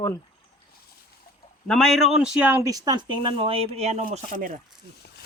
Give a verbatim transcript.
na mayroon siyang distance. Tingnan mo, i-ano mo sa camera.